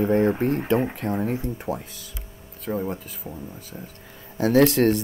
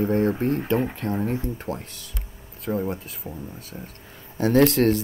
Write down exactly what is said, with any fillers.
A or B, don't count anything twice. That's really what this formula says. And this is